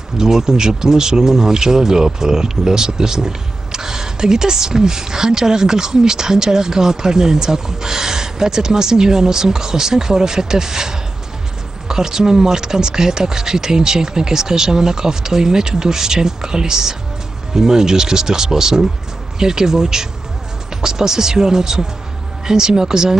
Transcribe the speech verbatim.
Դու որտեն ճպտում ես, ուրեմն հանճարակ գաղափար, լսա տեսնենք։ Դե գիտես, հանճարակ գլխում միշտ հանճարակ գաղափարներ են ծագում, բայց այդ մասին հյուրանոցում կխոսենք, որովհետև կարծում եմ մարդկանց կհետաքրքրի, թե ինչի ենք մենք այսքան ժամանակ ավտոյի մեջ ու դուրս չենք գալիս։ Հիմա ինչ ես քեզ տեղ սպասեմ։ Երկե ոչ։ Դուք սպասես հյուրանոցում։ Հենց հիմա կզանգ